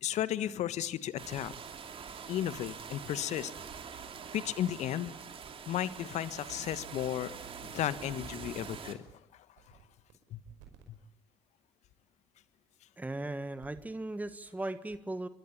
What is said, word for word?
Strategy forces you to adapt, innovate, and persist, which in the end might define success more than any degree ever could. And I think that's why people